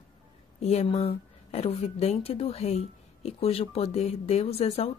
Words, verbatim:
Iemã era o vidente do rei e cujo poder Deus exaltou.